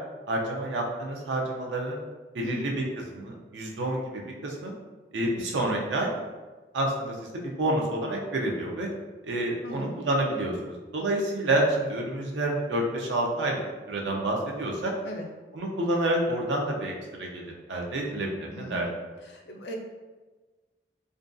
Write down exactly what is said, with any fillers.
harcama yaptığınız harcamaların belirli bir kısmını, yüzde on gibi bir kısmı, eee, bir sonraki ay aslında size bir bonus olarak veriliyor ve, eee, onu Hımm. kullanabiliyorsunuz. Dolayısıyla şimdi önümüzde dört beş altı aylık bir süreden bahsediyorsak Evet. bunu kullanarak oradan da bir ekstra gelir elde edilebilir. Ne Hımm. dersin? Eee, bu e